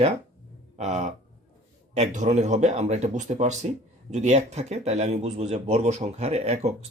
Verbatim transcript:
এক ধরনের হবে, আমরা এটা বুঝতে পারছি। যদি এক থাকে তাহলে আমি বুঝবো যে বর্গ সংখ্যার একক